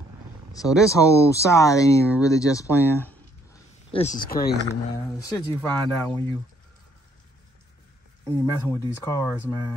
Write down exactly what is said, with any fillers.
So this whole side ain't even really just playing. This is crazy, man. The shit you find out when you when you messing with these cars, man.